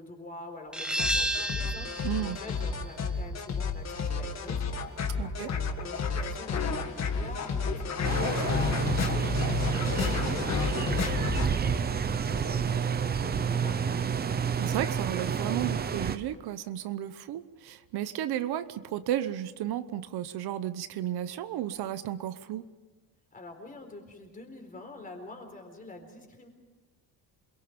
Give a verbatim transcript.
droit ou alors les gens sont en mmh. en fait, on a quand même souvent un accent de la C'est vrai que ça relève vraiment du préjugé, quoi, ça me semble fou. Mais est-ce qu'il y a des lois qui protègent justement contre ce genre de discrimination ou ça reste encore flou? Alors oui, hein, depuis deux mille vingt, la loi interdit la discrimination